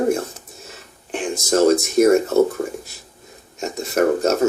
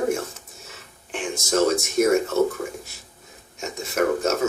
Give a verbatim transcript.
And so it's here at Oak Ridge that the federal government